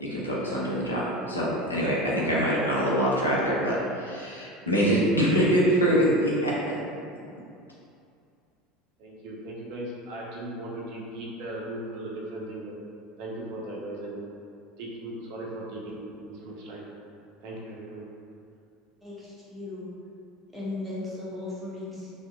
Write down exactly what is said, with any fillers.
You can focus on doing the job. So, anyway, I think I might have gone a little off track there, but made it made it through in the end. Thank you. Thank you, guys. I didn't want to de- beat the room to the different thing, but thank you for the advice and taking, sorry for taking so much time. Thank you, everyone. Makes you invincible for being